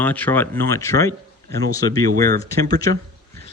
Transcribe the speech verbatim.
nitrite, nitrate, and also be aware of temperature.